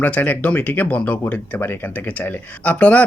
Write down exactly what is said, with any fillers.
আমরা চাইলে একদম এটিকে বন্ধ করে দিতে পারি এখান থেকে চাইলে। আপনারা